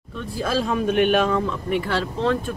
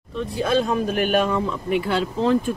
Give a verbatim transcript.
तो जी अल्हम्दुलिल्लाह हम अपने घर पहुंच चुके